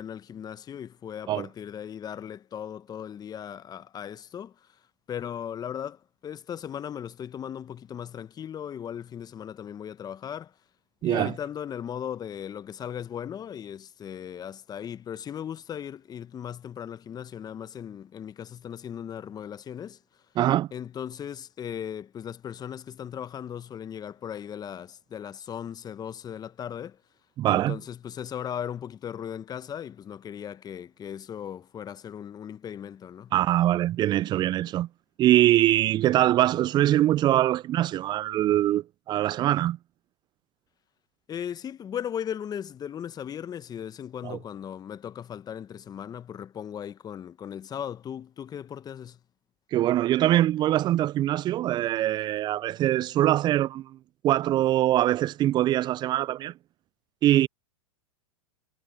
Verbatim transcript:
al gimnasio y fue a Wow. partir de ahí darle todo, todo el día a, a esto. Pero la verdad, esta semana me lo estoy tomando un poquito más tranquilo. Igual el fin de semana también voy a trabajar. Y Ya. ahorita ando en el modo de lo que salga es bueno y este, hasta ahí. Pero sí me gusta ir, ir más temprano al gimnasio. Nada más en, en mi casa están haciendo unas remodelaciones. Ajá. Entonces, eh, pues las personas que están trabajando suelen llegar por ahí de las, de las once doce de la tarde. Vale. Entonces, pues a esa hora va a haber un poquito de ruido en casa y pues no quería que, que eso fuera a ser un, un impedimento, ¿no? Ah, vale. Bien hecho, bien hecho. ¿Y qué tal? ¿Vas, sueles ir mucho al gimnasio al- a la semana? Eh, sí, pues, bueno, voy de lunes, de lunes a viernes y de vez en cuando Wow. cuando me toca faltar entre semana, pues repongo ahí con, con el sábado. ¿Tú, tú qué deporte haces? Qué bueno. Yo también voy bastante al gimnasio. Eh, a veces suelo hacer cuatro, a veces cinco días a la semana también.